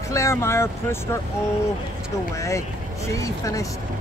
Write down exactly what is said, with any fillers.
Claire Meyer pushed her all the way. She finished